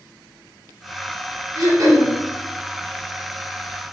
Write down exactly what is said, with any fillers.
(no speech)